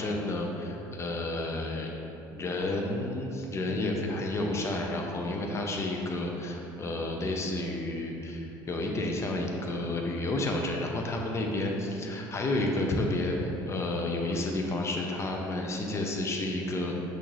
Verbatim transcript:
生呢，呃，人人也很友善，然后因为它是一个呃类似于有一点像一个旅游小镇，然后他们那边还有一个特别呃有意思的地方是，他们希切斯是一个